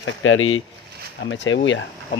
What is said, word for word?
efek dari ame sewu ya.